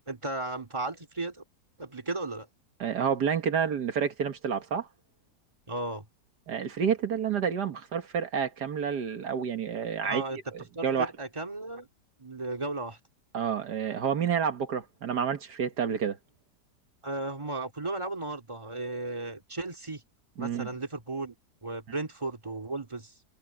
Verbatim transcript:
انت فعلت الفري قبل كده ولا لا؟ آه، هو بلانك ده اللي فرق كتير مش تلعب صح؟ اه. آه، الفري هيت ده اللي انا تقريبا بختار فرقه كامله ل- او يعني آه، اه، عادي انت بتختار جوله واحده. فرقة كاملة لجولة واحدة. اه آه، هو مين هيلعب بكره؟ انا ما عملتش فري هيت قبل كده. آه هما كلهم يلعبوا النهاردة، آه تشيلسي امم مثلا، ليفربول وبرنتفورد وولفز.